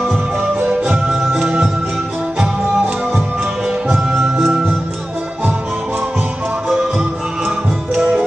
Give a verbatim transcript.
(no speech)